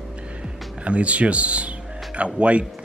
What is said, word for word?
and it's just a white